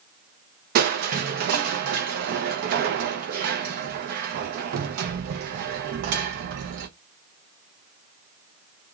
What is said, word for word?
(no speech)